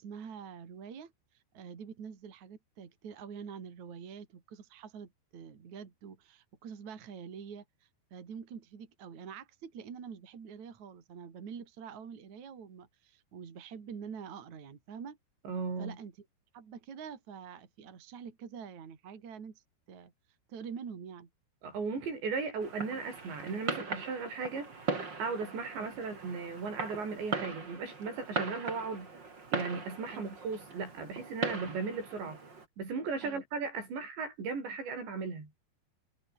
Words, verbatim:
اسمها رواية، آآ دي بتنزّل حاجات كتير أوي يعني عن الروايات وقصص حصلت بجد و وقصص بقى خيالية، فدي ممكن تفيدِك أوي. أنا عكسِك لإن أنا مش باحب القراية خالص، أنا بامِل بسرعة أوي من القراية وم ومش باحب إن أنا أقرا يعني فاهمة؟ فلأ اه. أنتِ حابة كده ففي أرشّح لِك كذا يعني حاجة إن أنتِ ت تقري منهم يعني. أو ممكن قراية أو إن أنا أسمع، إن أنا مثلًا أشغّل حاجة أقعد أسمعها مثلًا وأنا قاعدة باعمل أي حاجة، ما يبقاش مثلًا أشغّلها وأقعد يعني أسمعها أيوه. مخصوص، لأ، باحس إن أنا ب بامِل بسرعة، بس ممكن أشغّل أيوه. حاجة أسمعها جنب حاجة أنا باعملها.